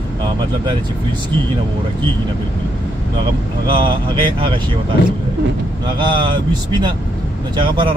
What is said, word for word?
مطلب دا چې فریز کېږي نه وره کېږي نه بلکل نو هغه هغه هغه شی ورته نو هغه وي سپینه نو چې هغه بره